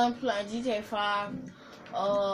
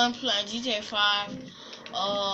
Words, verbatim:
I'm playing G T A five. Uh,